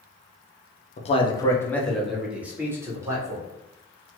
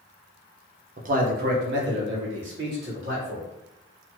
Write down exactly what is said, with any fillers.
Apply the correct method of everyday speech to the platform.